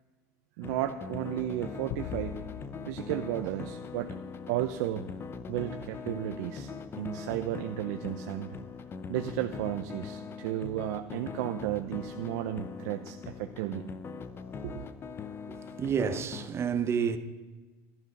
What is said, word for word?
not only fortify physical borders but also build capabilities in cyber intelligence and digital forensics to uh, encounter these modern threats effectively. Yes, and the